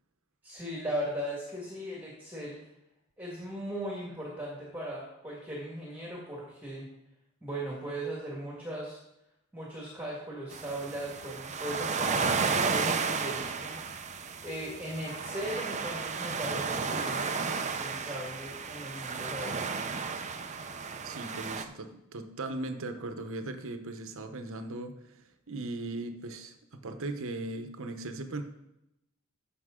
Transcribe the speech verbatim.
Sí, la verdad es que sí, el Excel es muy importante para cualquier ingeniero porque, bueno, puedes hacer muchas, muchos cálculos, tablas, bueno, puedes hacer muchas cosas que eh, en Excel, entonces me parece que sí es indispensable en el mundo laboral. Sí, con eso to- totalmente de acuerdo. Fíjate que pues estaba pensando y pues aparte de que con Excel se pueden